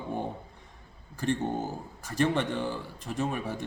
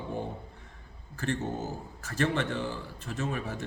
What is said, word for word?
하고, 그리고 가격마저 조정을 받을